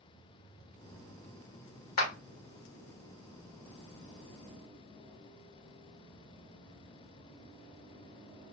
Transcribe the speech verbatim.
(no speech)